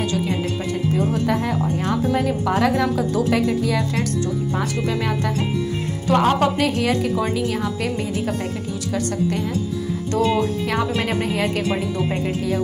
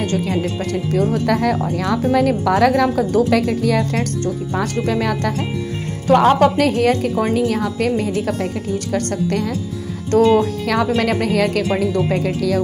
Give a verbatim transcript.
जो कि hundred percent pure होता है। और यहाँ पे मैंने बारह ग्राम का दो पैकेट लिया है फ्रेंड्स, जो कि पाँच रुपये में आता है। तो आप अपने हेयर के अकॉर्डिंग यहाँ पे मेहंदी का पैकेट यूज कर सकते हैं। तो यहाँ पे मैंने अपने हेयर के अकॉर्डिंग दो पैकेट लिया